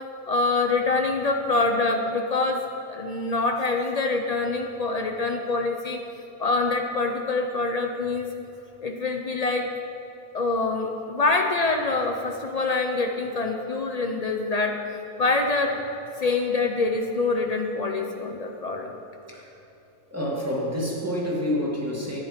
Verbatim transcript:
uh, returning the product, because not having the returning po- return policy on that particular product means it will be like, um, why they are, uh, first of all I am getting confused in this, that why they are saying that there is no return policy on the product. Uh, from this point of view, what you're saying